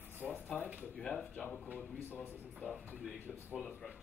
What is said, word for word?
source type that you have, Java code, resources and stuff, to the Eclipse folder structure.